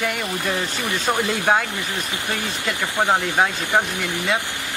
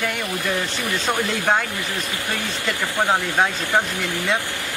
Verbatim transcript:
Au-dessus, au-dessus, les vagues, mais je me suis prise quelques fois dans les vagues. J'ai perdu mes lunettes.